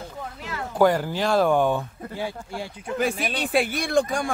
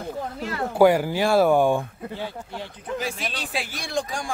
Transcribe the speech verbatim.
Cuerneado. Cuerneado. Y a, y a Chucho Canelo. Y seguirlo, cama.